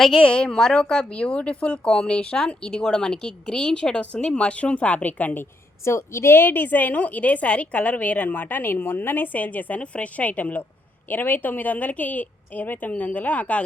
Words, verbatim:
అలాగే మరొక beautiful combination, ఇది కూడా మనకి గ్రీన్ షేడ్ వస్తుంది, మష్రూమ్ ఫ్యాబ్రిక్ అండి. సో ఇదే డిజైను ఇదే శారీ కలర్ వేర్ అనమాట. నేను మొన్ననే సేల్ చేశాను ఫ్రెష్ ఐటెంలో ఇరవై తొమ్మిది వందలకి ఇరవై తొమ్మిది వందల కాదు